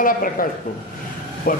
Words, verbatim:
प्रकाशतो.